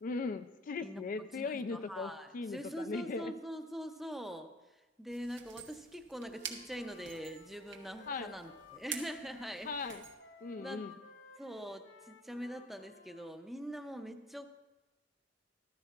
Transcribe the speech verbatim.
うん、好きですね。犬ポチ強い犬とか大はい。そきい犬とかうそうそうそうね。そうそうそう。で、なんか私結構なんかちっちゃいので十分なはい。派なんで。はい。はい。うんなん、うん。そう、ちっちゃめだったんですけど、みんなもうめっちゃ